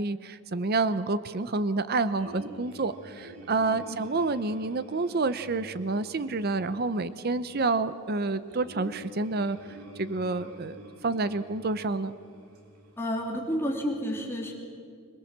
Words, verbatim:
怎么样能够平衡您的爱好和工作。呃，想问问您，您的工作是什么性质的？然后每天需要，呃，多长时间的这个呃，放在这个工作上呢？呃，我的工作性质是